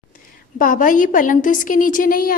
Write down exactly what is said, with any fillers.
बाबा, ये पलंग तो इसके नीचे नहीं